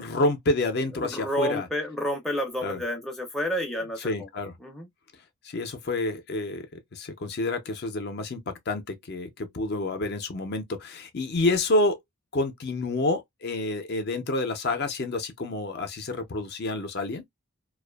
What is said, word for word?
rompe de adentro hacia afuera. Rompe rompe el abdomen de Claro. adentro hacia afuera y ya nace el Sí, moco. claro. Ujú. Sí, eso fue, eh, se considera que eso es de lo más impactante que que pudo haber en su momento. ¿Y y eso continuó, eh eh, dentro de la saga siendo así como así se reproducían los alien?